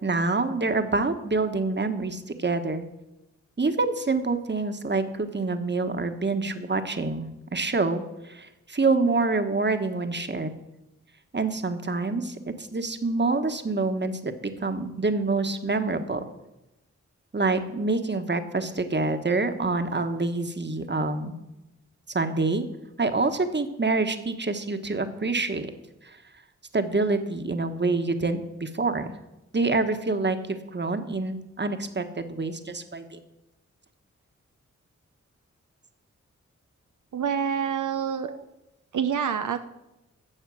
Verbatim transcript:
Now they're about building memories together. Even simple things like cooking a meal or binge watching a show feel more rewarding when shared. And sometimes it's the smallest moments that become the most memorable, like making breakfast together on a lazy um, Sunday. I also think marriage teaches you to appreciate stability in a way you didn't before. Do you ever feel like you've grown in unexpected ways just by being? Well, yeah,